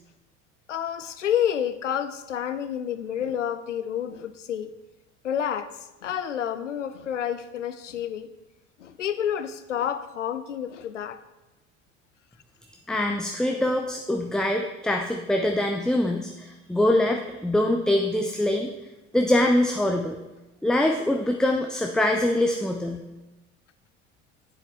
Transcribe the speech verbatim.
A stray cow standing in the middle of the road would say, "Relax, I'll uh, move after I finish shaving." People would stop honking after that. And street dogs would guide traffic better than humans. Go left, don't take this lane. The jam is horrible. Life would become surprisingly smoother.